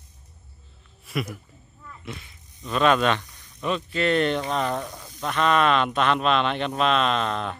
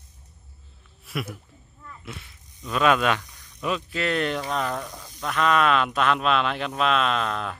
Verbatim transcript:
Berat ya. Oke, Pak. Tahan, tahan Pak, naikkan Pak.